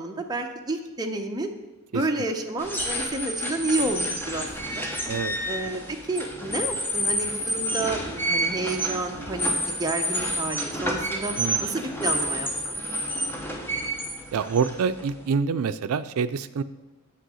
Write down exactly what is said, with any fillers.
zamanında belki ilk deneyimin böyle Kesin. yaşaman, hani, senin açından iyi olmuştur aslında. Evet. Eee, peki ne yaptın? Hani, bu durumda, hani, heyecan, panik, bir gerginlik hâli, sonrasında Hıı. nasıl bir planlama yaptın? Ya, orada ilk indim mesela, şeyde sıkıntı